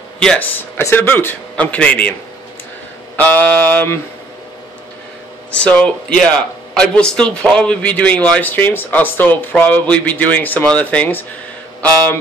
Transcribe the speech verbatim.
Yes, I said a boot. I'm Canadian. Um, so, yeah, I will still probably be doing live streams. I'll still probably be doing some other things. Um,